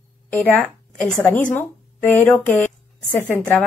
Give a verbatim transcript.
era el satanismo, pero que se centraba